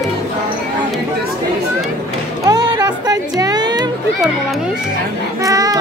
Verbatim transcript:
ও রাস্তায় জ্যাম, কি করবো মানুষ।